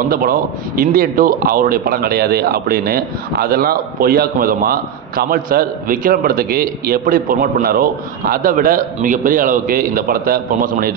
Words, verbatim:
சொந்த படம் Indian two அவருடைய படம் கிடையாது அப்படின்னு அதெல்லாம் பொய்யாக்கும் விதமாக கமல் சார் விக்ரம் படத்துக்கு எப்படி ப்ரொமோட் பண்ணாரோ அதை விட மிகப்பெரிய அளவுக்கு இந்த படத்தை ப்ரொமோஷன் பண்ணிட்டு